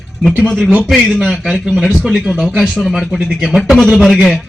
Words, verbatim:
ಮುಖ್ಯಮಂತ್ರಿಗಳು ಒಪ್ಪೆ ಇದನ್ನ ಕಾರ್ಯಕ್ರಮ ನಡೆಸ್ಕೊಳ್ಳಿಕ್ಕೆ ಒಂದು ಅವಕಾಶವನ್ನು ಮಾಡಿಕೊಟ್ಟಿದ್ದಕ್ಕೆ ಮೊಟ್ಟ ಮೊದಲ ಬಾರಿಗೆ